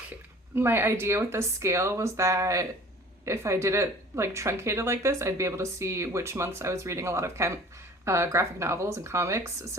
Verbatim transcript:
think my idea with the scale was that if I did it like truncated like this, I'd be able to see which months I was reading a lot of chem uh, graphic novels and comics. So